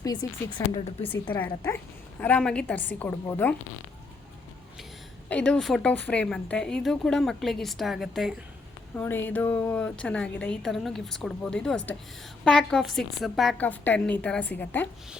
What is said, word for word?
ಪೀಸಿಗೆ six hundred rupees ಈ ಥರ ಇರುತ್ತೆ. ಆರಾಮಾಗಿ ತರಿಸಿ ಕೊಡ್ಬೋದು. ಇದು ಫೋಟೋ ಫ್ರೇಮ್ ಅಂತೆ, ಇದು ಕೂಡ ಮಕ್ಕಳಿಗೆ ಇಷ್ಟ ಆಗುತ್ತೆ ನೋಡಿ. ಇದು ಚೆನ್ನಾಗಿದೆ, ಈ ಥರನೂ ಗಿಫ್ಟ್ಸ್ ಕೊಡ್ಬೋದು. ಇದು ಅಷ್ಟೇ pack of six pack of ten ಈ ಥರ ಸಿಗುತ್ತೆ.